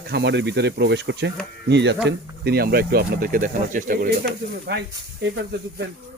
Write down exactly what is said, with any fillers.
খামারের ভিতরে প্রবেশ করছে, নিয়ে যাচ্ছেন তিনি। আমরা একটু আপনাদেরকে দেখানোর চেষ্টা করি।